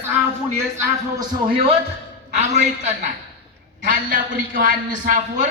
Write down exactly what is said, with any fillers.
መጽሐፉን የጻፈው ሰው ሕይወት አብሮ ይጠናል። ታላቁ ሊቅ ዮሐንስ አፈወርቅ